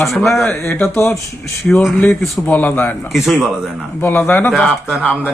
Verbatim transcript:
আসলে এটা তো শিওরলি কিছু বলা যায় না, কিছুই বলা যায় না বলা যায় না।